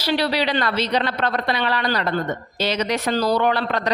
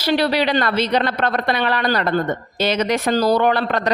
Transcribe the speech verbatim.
ലക്ഷം രൂപയുടെ നവീകരണ പ്രവർത്തനങ്ങളാണ് നടന്നത്. ഏകദേശം നൂറോളം പ്രദർശന